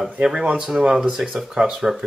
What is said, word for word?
Every once in a while the Six of Cups represents